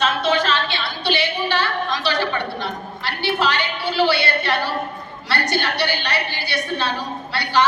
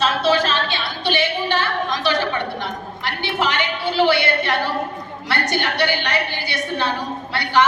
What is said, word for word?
సంతోషానికి అంతు లేకుండా సంతోషపడుతున్నాను. అన్ని ఫారెన్ టూర్లు పోయేసాను, మంచి లగ్జరీ లైఫ్ లీడ్ చేస్తున్నాను. మరి